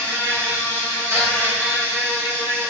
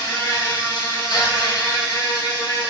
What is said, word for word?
(no speech)